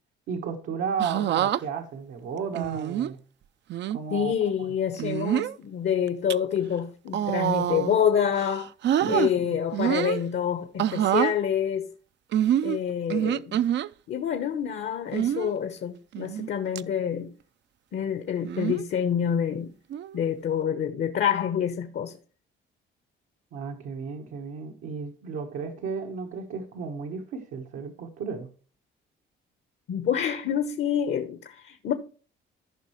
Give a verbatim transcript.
Y costura para qué hacen, de boda. Uh-huh. Como... Sí, hacemos uh-huh. de todo tipo, trajes oh. de boda, uh-huh. eh, o para uh-huh. eventos especiales. Uh-huh. Eh, uh-huh. Uh-huh. Y bueno, nada, uh-huh. eso, eso, básicamente el, el, uh-huh. el diseño de, de todo, de, de trajes y esas cosas. Ah, qué bien, qué bien. ¿Y lo crees que, no crees que es como muy difícil ser costurero? Bueno, sí.